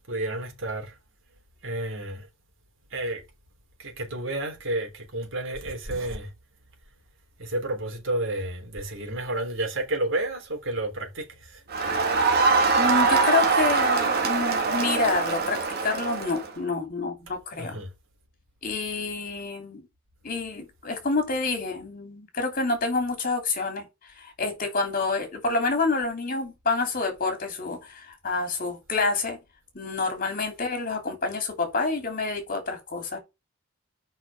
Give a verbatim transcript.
pudieran estar, eh, eh, que, que tú veas que, que cumplan ese, ese propósito de, de seguir mejorando, ya sea que lo veas o que lo practiques? Yo creo que mirarlo, practicarlo, no, no, no, no creo. Uh-huh. Y, y es como te dije, creo que no tengo muchas opciones. Este, cuando, por lo menos cuando los niños van a su deporte, su, a sus clases, normalmente los acompaña su papá y yo me dedico a otras cosas.